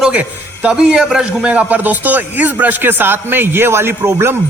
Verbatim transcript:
करोगे तभी ये ब्रश घूमेगा। पर दोस्तों इस ब्रश के साथ में ये वाली प्रॉब्लम